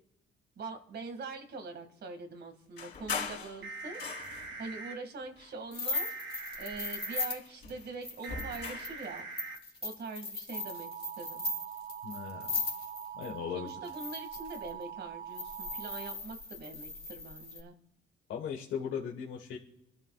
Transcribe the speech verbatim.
benzerlik olarak söyledim aslında, konuyla bağımsız. Hani uğraşan kişi onlar, e, diğer kişi de direkt onu paylaşır ya, o tarz bir şey demek istedim. Ha. Aynen, olabilir. Sonuçta bunlar için de bir emek harcıyorsun. Plan yapmak da bir emektir bence. Ama işte burada dediğim o şey